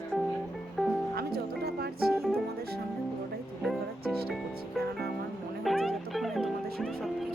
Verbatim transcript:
আমি যতটা পারছি তোমাদের সামনে পুরোটাই তুলে ধরার চেষ্টা করছি, কেননা আমার মনে হচ্ছে যতক্ষণ তোমাদের সাথে সব